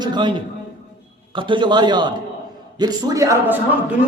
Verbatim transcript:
Kaynı. Katıcı var ya. Yet Suudi Arabistan